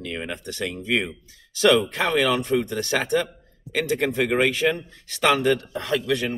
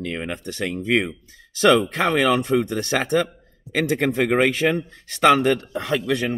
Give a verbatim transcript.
near enough the same view. So carrying on through to the setup, into configuration, standard Hikvision